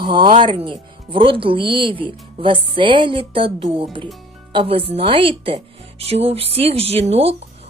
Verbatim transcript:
гарні, вродливі, веселі та добрі. А ви знаєте, що у всіх жінок